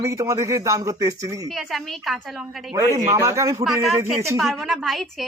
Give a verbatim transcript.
আমি কি তোমাদেরকে দান করতে এসেছি নাকি? ঠিক আছে, আমি এই কাঁচা লঙ্কাটাই মামাকে আমি ফুটিয়ে রেখে দিয়েছি। খেতে পারবো না ভাই।